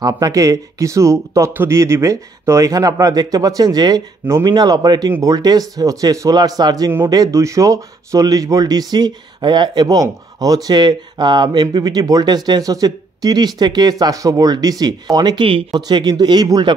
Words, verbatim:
আপনাকে কিছু তথ্য দিয়ে দিবে। তো এখানে আপনারা দেখতে পাচ্ছেন যে নমিনাল অপারেটিং ভোল্টেজ হচ্ছে সোলার চার্জিং মোডে দুইশো চল্লিশ ভোল্ট ডিসি এবং হচ্ছে এমপিপিটি ভোল্টেজ রেঞ্জ হচ্ছে তিরিশ থেকে চারশো ভোল্ট ডিসি। অনেকেই হচ্ছে কিন্তু এই ভুলটা